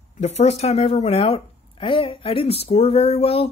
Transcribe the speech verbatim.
The first time I ever went out, I, I didn't score very well.